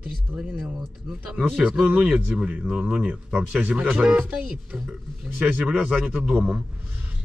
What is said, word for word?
Три с половиной лота. Ну, там ну свет, ну, ну нет земли, ну, ну нет. Там вся земля а занята. Стоит-то? Вся земля занята домом.